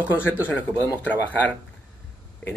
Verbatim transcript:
conceptos en los que podemos trabajar en